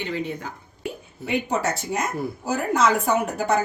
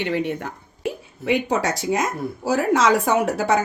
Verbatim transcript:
வேண்டியதுதான். வெயிட் போட்டாச்சுங்க. ஒரு நாலு சவுண்டு இந்த பாருங்க.